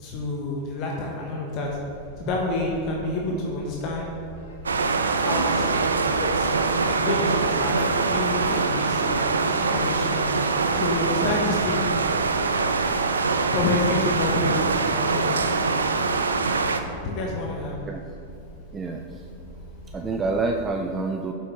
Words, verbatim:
to the latter and all of that. So that way you can be able to understand how things affect those and so we start this thing probably that's one. Yeah. I think I like how you handle